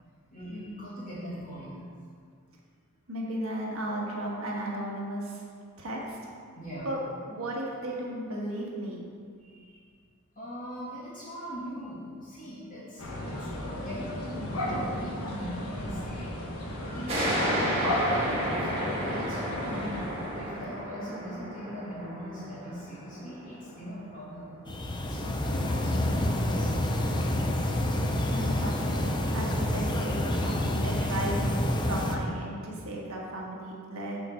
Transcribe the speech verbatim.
You've got to get that going. Maybe then I'll drop an anonymous text. Yeah. But what if they don't believe me? Uh, then it's not on you. See, it's it's like whatever people will say. Even if it's wrong, if the person doesn't take the anonymous letter seriously, it's their problem. It's not yours. It's theirs. Exactly. I should say for age, advice from my end to save the family. Let